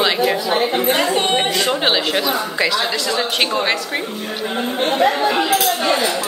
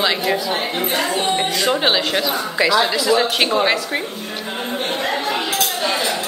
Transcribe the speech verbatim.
Like this. It's so delicious. Okay, so this is the Chico ice cream.